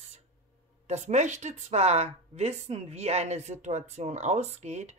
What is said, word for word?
Das möchte zwar wissen, wie eine Situation ausgeht,